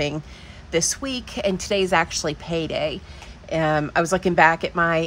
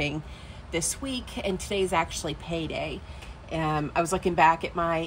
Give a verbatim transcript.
this week, and today's actually payday. Um, I was looking back at my